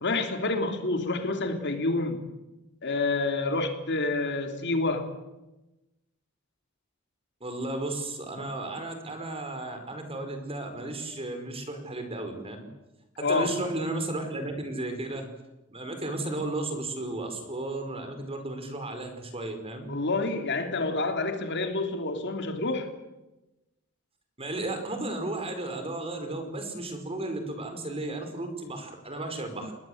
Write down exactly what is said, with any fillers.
رايح سفاري مخصوص، رحت مثلا الفيوم، آه رحت آه سيوه. والله بص، انا انا انا انا كوالد لا، ماليش ماليش روح الحاجات دي قوي، فاهم؟ حتى ماليش روح اه. ان انا مثلا اروح الاماكن زي كده. اماكن مثلا هو الاقصر واسوان والاماكن دي برضه ماليش روح عليها شويه، فاهم؟ والله يعني انت لو اتعرض عليك سفريه الاقصر واسوان مش هتروح؟ ما يعني ممكن اروح عادي، اجو اغير جو، بس مش الخروجه اللي بتبقى امثل ليا. انا خروجتي بحر، انا بعشق البحر.